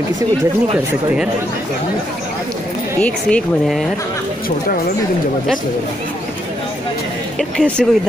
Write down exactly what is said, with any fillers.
किसी को जज नहीं कर सकते यार, एक से एक बनाया यार, छोटा वाला भी एकदम जबरदस्त लग रहा है यार, कैसे कोई